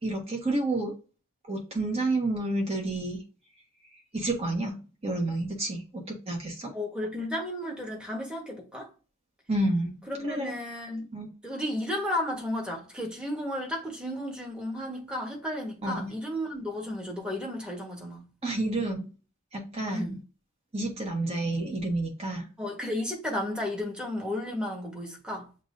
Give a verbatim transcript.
이렇게. 그리고 뭐 등장인물들이 있을 거 아니야? 여러 명이. 그치? 어떻게 하겠어? 어, 그래. 등장인물들은 다음에 생각해볼까? 음. 그러면은 응. 우리 이름을 하나 정하자. 그 주인공을 자꾸 주인공 주인공 하니까 헷갈리니까 어. 이름만 너가 정해줘. 너가 이름을 잘 정하잖아. 아, 이름 약간 응. 이십 대 남자의 이름이니까 어, 그래. 이십 대 남자 이름 좀 어울릴 만한 거 뭐 있을까?